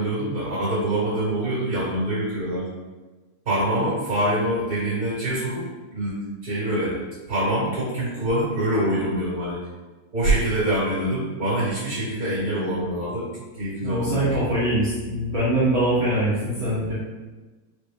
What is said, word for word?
Diyordum da arada bulamadığım oluyordu, yanlarında götürüyorlardı. Parmağımı faremi deliğinden içeri sokup ııı, şeyi böyle parmağımı top gibi kullanıp öyle oynuyordum hani. O şekilde devam ediyordum. Bana hiçbir şekilde engel olamıyorlardı. Çok keyifli Ama sen zamanlardı. kafayı yemişsin. Benden daha fenaymışsın sen de.